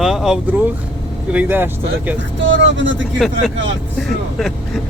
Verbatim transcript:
А, а вдруг прийдеш, то таке. Хто робить на таких траках? Що?